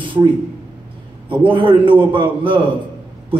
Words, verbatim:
free. I want her to know about love,